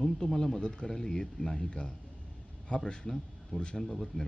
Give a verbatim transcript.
म्हणून तो मला मदत करायला येत नाही का? हा प्रश्न पुरुषांबाबत निर्माण